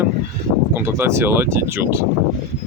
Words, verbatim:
в комплектації Latitude.